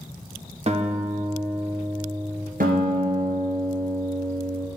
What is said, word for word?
(no speech)